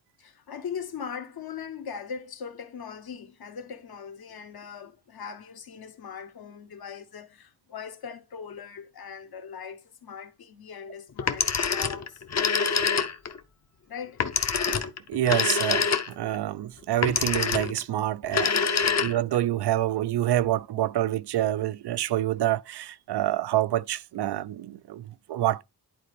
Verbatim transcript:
I think a smartphone and gadgets, so technology has a technology, and uh, have you seen a smart home device, uh, voice controller, and uh, lights, smart T V, and a smart locks, right? Yes, uh, um, everything is like smart. Uh, even though you have a you have what bottle which uh, will show you the uh, how much um, what